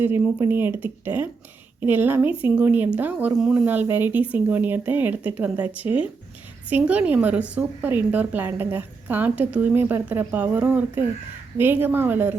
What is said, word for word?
Remove பண்ணி எடுத்துக்கிட்டேன். இது எல்லாமே சிங்கோனியம் தான். ஒரு மூணு நாலு வெரைட்டி சிங்கோனியத்தை எடுத்துகிட்டு வந்தாச்சு. சிங்கோனியம் ஒரு சூப்பர் இன்டோர் பிளான்ட்டுங்க. காற்றை தூய்மைப்படுத்துகிற பவரும் இருக்குது, வேகமாக வளரும்.